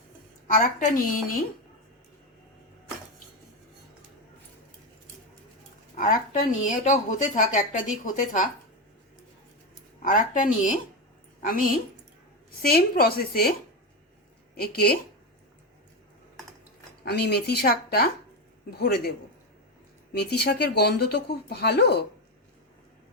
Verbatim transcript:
আর একটা নিয়ে নিই, আর একটা নিয়ে ওটা হতে থাক, একটা দিক হতে থাক। আর একটা নিয়ে আমি সেম প্রসেসে একে আমি মেথি শাকটা ভরে দেব। মেথি শাকের গন্ধ তো খুব ভালো,